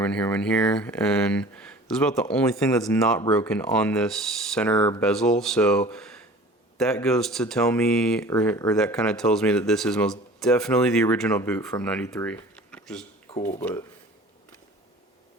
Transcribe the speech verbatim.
one here, one here, and this is about the only thing that's not broken on this center bezel. So that goes to tell me, or, or that kind of tells me that this is most definitely the original boot from ninety-three, which is cool, but